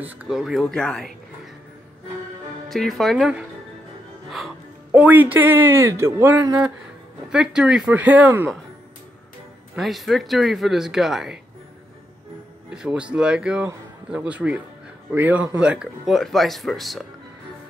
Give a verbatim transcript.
This is the real guy. Did you find him? Oh, he did! What a victory for him! Nice victory for this guy. If it was Lego, then it was real. Real Lego. What? Vice versa.